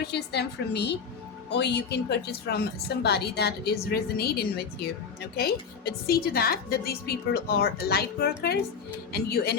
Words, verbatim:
purchase them from me, or you can purchase from somebody that is resonating with you, okay? But see to that that these people are light workers, and you